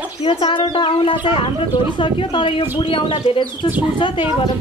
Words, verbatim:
यो चारवटा औँला चाहिँ हाम्रो धोइसक्यो, तर यो बुढी औँला धेरै जस्तो छुट्छ, त्यही भएर